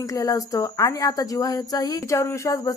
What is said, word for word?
जिंकलेला असतो आणि आता जिव्हाळ्याचाही तिच्यावर विश्वास बस